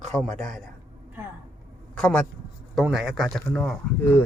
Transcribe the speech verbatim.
เข้ามาได้แล้วเข้ามาตรงไหนอากาศจากข้างนอกคือ